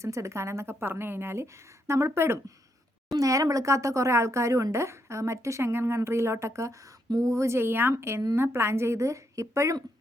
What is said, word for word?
Licence എടുക്കാനെന്നൊക്കെ പറഞ്ഞു കഴിഞ്ഞാൽ നമ്മൾ പെടും. നേരം വെളുക്കാത്ത കുറേ ആൾക്കാരും ഉണ്ട്. മറ്റ് ഷെങ്കൻ കൺട്രിയിലോട്ടൊക്കെ മൂവ് ചെയ്യാം എന്ന് പ്ലാൻ ചെയ്ത് ഇപ്പോഴും